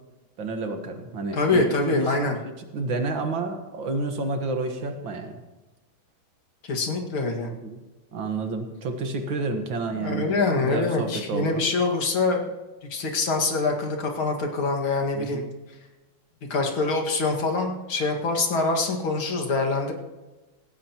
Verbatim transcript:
Ben öyle bakarım. Hani tabii tabii aynen. Çıktı dene ama ömrün sonuna kadar o işi yapma yani. Kesinlikle öyle. Anladım. Çok teşekkür ederim Kenan yani. Öyle yani. Güzel öyle demek. Yine bir şey olursa yüksek lisansla alakalı kafana takılan veya ne bileyim birkaç böyle opsiyon falan şey yaparsın, ararsın, konuşuruz, değerlendir.